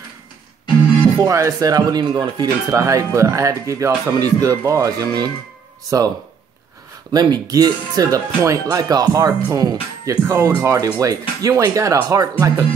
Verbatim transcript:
Before I said I wasn't even going to feed into the hype, but I had to give y'all some of these good bars, you know what I mean? So, let me get to the point like a harpoon. You're cold-hearted, wait. You ain't got a heart like a